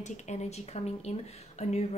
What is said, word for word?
energy coming in, a new